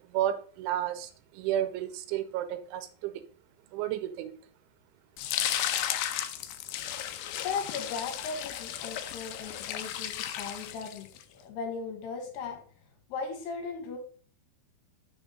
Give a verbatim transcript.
what last year will still protect us today. What do you think? That's exactly also encouraging to time travel. When you does that, why certain